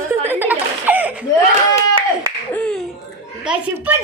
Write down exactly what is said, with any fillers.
Guys, super